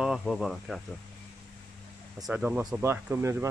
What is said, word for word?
الله وبركاته. أسعد الله صباحكم يا جماعة.